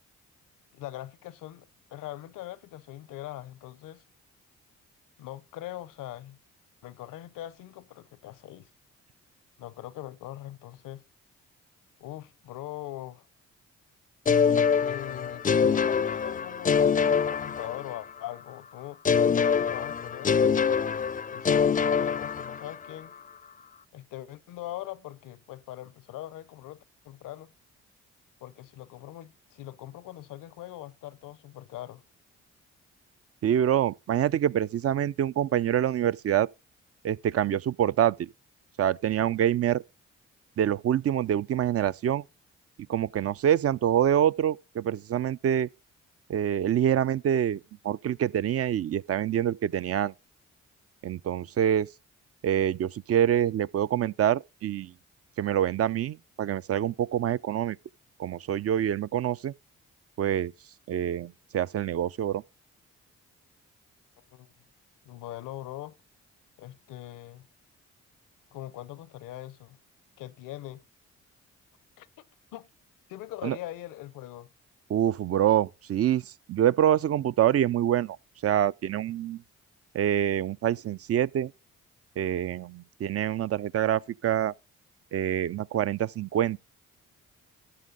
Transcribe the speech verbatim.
Las gráficas son, realmente las gráficas son integradas, entonces no creo, o sea, me corre G T A cinco pero G T A seis. No creo que me corra, entonces, uff, bro. Algo, tú, ¿sabes quién? Estoy vendiendo ahora porque, pues, para empezar a ahorrar y comprarlo temprano. Porque si lo compro muy, si lo compro cuando salga el juego va a estar todo súper caro. Sí, bro. Imagínate que precisamente un compañero de la universidad este, cambió su portátil. O sea, él tenía un gamer de los últimos, de última generación, y como que no sé, se antojó de otro que precisamente eh, es ligeramente mejor que el que tenía y, y está vendiendo el que tenía antes. Entonces, eh, yo si quieres le puedo comentar y que me lo venda a mí para que me salga un poco más económico. Como soy yo y él me conoce, pues eh, se hace el negocio, bro. Mm, Bueno, bro, este, ¿cómo cuánto costaría eso? ¿Qué tiene? Sí me Bueno, cobraría ahí el, el juego. uf, bro, sí, s- yo he probado ese computador y es muy bueno. O sea, tiene un, eh, un Ryzen siete, eh, tiene una tarjeta gráfica, eh, una cuarenta cincuenta.